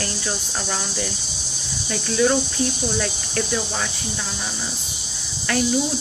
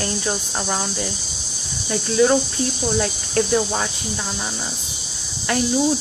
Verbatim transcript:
angels around it, like little people, like if they're watching down on us. I knew